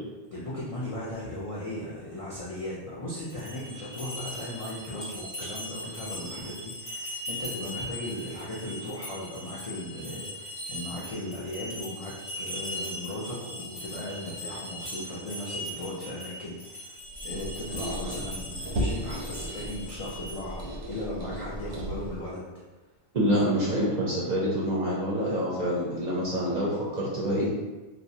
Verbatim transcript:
البوكيت ماني بقى ده اللي هو ايه، العسليات بقى. بص انت هناك مش هتروح بقى فاهم ماينكرافت والكلام ده وتعمل الحاجات دي، انت تبقى محتاج الحاجات اللي تروحها ويبقى معاك معاك العيال ومعاك مراتك وتبقى قاعد مرتاح ومبسوط. هتلاقي نفسك بتقعد في اماكن تطلع مثلا مش هيبقى حتى سفاري مش هتعرف تطلعها الا لو معاك حد ياخد باله من الولد. لا، مش هينفع سفاري طول ما معايا ولا. اه فعلا، الا مثلا لو فكرت بقى ايه